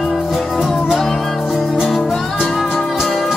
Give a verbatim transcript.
(no speech)